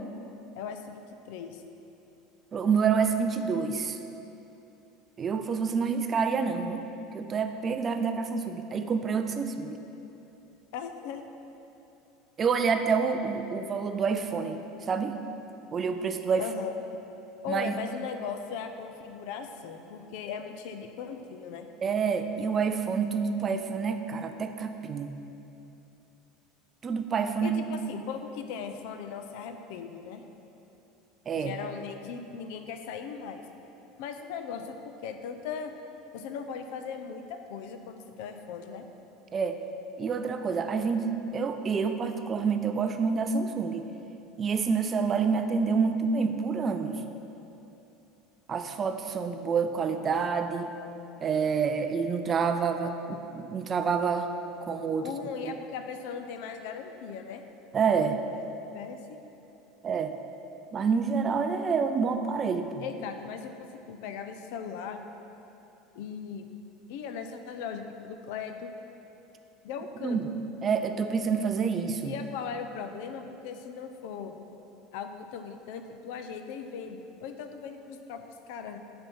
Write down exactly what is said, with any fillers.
É o S vinte e três. O meu era o S vinte e dois. Eu, se fosse você, não arriscaria não. Porque eu tô é pego da vida com a Samsung. Aí comprei outro Samsung. Eu olhei até o, o, o valor do iPhone, sabe? Olhei o preço do iPhone. Uhum. Mas... mas o negócio é a configuração, porque é muito cheio de cantinho, né? É, e o iPhone, tudo pro iPhone é caro, até capinha. Tudo pro iPhone. E tipo assim, o povo que tem iPhone não se arrepende, né? É. Geralmente ninguém quer sair mais. Mas o negócio é porque é tanta... Você não pode fazer muita coisa quando você tem um iPhone, né? É, e outra coisa, a gente, eu, eu particularmente, eu gosto muito da Samsung. E esse meu celular, ele me atendeu muito bem, por anos. As fotos são de boa qualidade, é, ele não travava, não travava como outros. O ruim é porque a pessoa não tem mais garantia, né? É. É, mas no geral ele é um bom aparelho. Ei, Caco, mas eu consigo pegar esse celular e ia nessa loja do Cleto. Deu um campo. É, eu tô pensando em fazer isso. E qual é o problema? Porque se não for algo tão gritante, tu ajeita e vende. Ou então tu vende pros próprios caras.